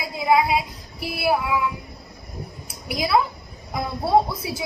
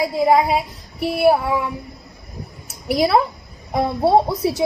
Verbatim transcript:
दे रहा है कि यू नो वो उस